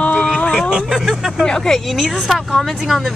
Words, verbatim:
Yeah, okay, you need to stop commenting on the